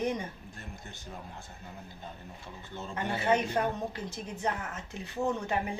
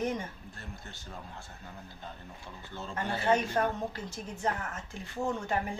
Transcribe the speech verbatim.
هنا زي ما ترسل يا ام حسن، احنا عملنا اللي علينا وخلاص. لو ربنا انا خايفه وممكن تيجي تزعق على التليفون وتعمل